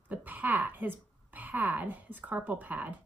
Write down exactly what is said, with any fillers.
the pad, his pad, his carpal pad,